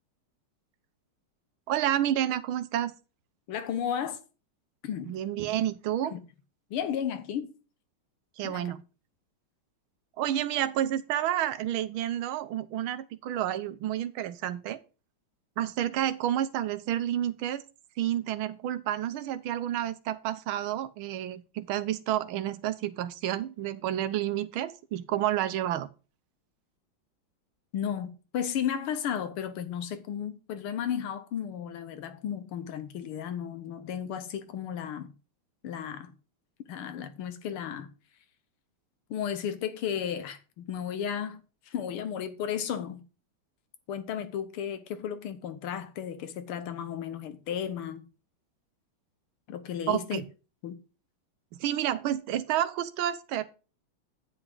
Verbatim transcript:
Hola, Milena, ¿cómo estás? Hola, ¿cómo vas? Bien, bien, ¿y tú? Bien, bien, aquí, Qué en la casa. bueno. Oye, mira, pues estaba leyendo un, un artículo ahí muy interesante acerca de cómo establecer límites sin tener culpa. No sé si a ti alguna vez te ha pasado eh, que te has visto en esta situación de poner límites y cómo lo has llevado. No, pues sí me ha pasado, pero pues no sé cómo, pues lo he manejado como, la verdad, como con tranquilidad, no, no tengo así como la, la, la, la- ¿cómo es que la, como decirte que ah, me voy a, me voy a morir por eso, ¿no? Cuéntame tú qué, qué fue lo que encontraste, de qué se trata más o menos el tema, lo que Ok. leíste. Sí, mira, pues estaba justo este